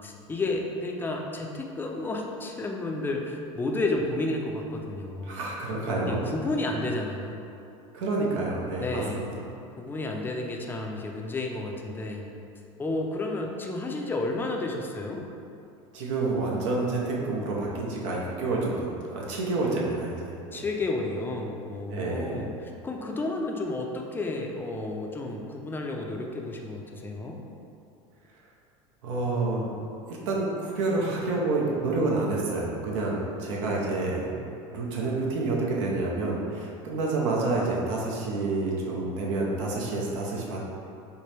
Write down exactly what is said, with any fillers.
이게 그러니까 재택근무 하시는 분들 모두의 좀 고민일 것 같거든요. 아 이게 그럴까요? 구분이 안 되잖아요. 그러니까요. 네 네. 맞습니다. 구분이 안 되는 게 참 이게 문제인 것 같은데 어 그러면 지금 하신 지 얼마나 되셨어요? 지금 완전 재택근무로 바뀐 지가 육 개월 정도 아 칠 개월째입니다 이제. 칠 개월이요? 어. 예. 그럼 그동안은 좀 어떻게 어 좀 구분하려고 노력해 보신 것 같으세요? 어 일단 구별을 하려고 노력은 안 했어요. 그냥 제가 이제 루 저녁 루틴이 어떻게 되냐면 끝나자마자 이제 다섯 시 좀 되면 다섯 시에서 다섯 시 반